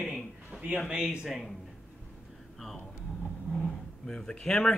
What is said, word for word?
The amazing. I'll move the camera